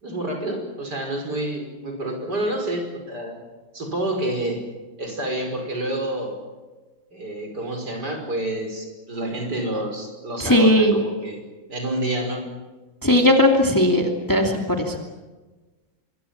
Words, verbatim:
No es muy rápido, o sea, no es muy, muy pronto. Bueno, no sé, o sea, supongo que está bien porque luego, eh, ¿cómo se llama? Pues la gente los, los agota como Sí, que en un día, ¿no? sí, yo creo que sí, debe ser por eso.